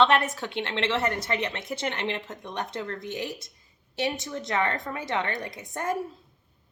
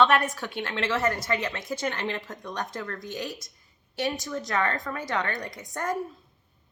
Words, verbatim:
While that is cooking, I'm going to go ahead and tidy up my kitchen. I'm going to put the leftover V eight into a jar for my daughter, like I said.